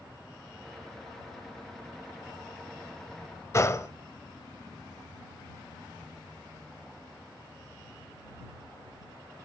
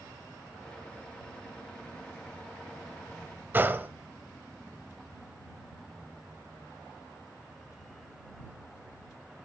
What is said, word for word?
(no speech)